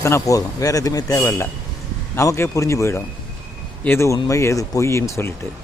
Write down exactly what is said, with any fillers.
தானே போதும், வேறு எதுவுமே தேவையில்லை. நமக்கே புரிஞ்சு போயிடும் எது உண்மை எது பொய்ன்னு சொல்லிட்டு.